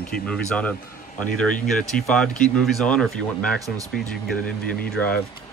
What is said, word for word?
keep movies on a on either you can get a T five to keep movies on, or if you want maximum speed, you can get an NVMe drive